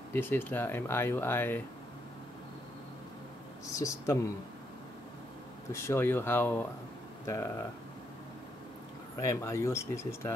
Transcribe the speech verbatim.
This is the M I U I system to show you how the RAM are used. This is the